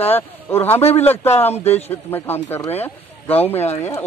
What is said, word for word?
और हमें भी लगता है हम देश हित में काम कर रहे हैं, गांव में आए हैं।